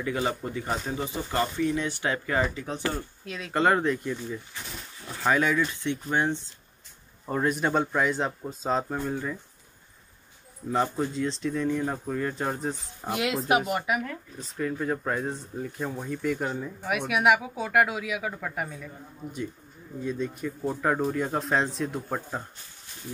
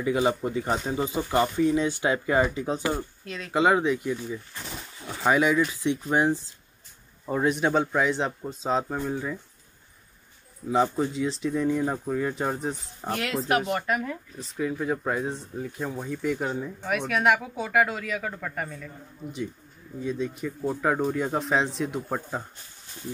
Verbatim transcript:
Article आपको दिखाते हैं दोस्तों, काफ़ी इन्हें इस टाइप के आर्टिकल्स। और ये कलर देखिए इनके, हाईलाइटेड सीक्वेंस और रिजनेबल प्राइस आपको साथ में मिल रहे हैं। ना आपको जीएसटी देनी है ना कुरियर चार्जेस। आपको जो बॉटम है स्क्रीन पे जो प्राइसेस लिखे हैं वही पे करने, और इसके अंदर आपको कोटा डोरिया का दुपट्टा मिलेगा जी। ये देखिए कोटा डोरिया का फैंसी दुपट्टा।